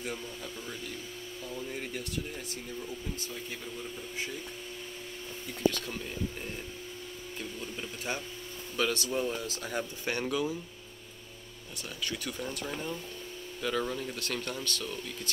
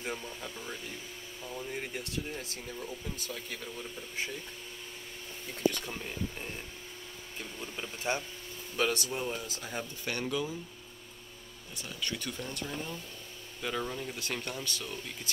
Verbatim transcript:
Them all have already pollinated yesterday. I seen they were open, so I gave it a little bit of a shake. You can just come in and give it a little bit of a tap. But as well as I have the fan going. There's actually two fans right now that are running at the same time, so you can see